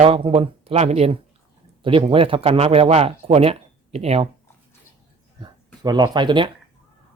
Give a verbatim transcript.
แล้วข้างบนข้างล่างเป็น N ตัวนี้ผมก็จะทำการมาร์กไว้แล้วว่าขั้วเนี้ยเป็น L ส่วนหลอดไฟตัวเนี้ย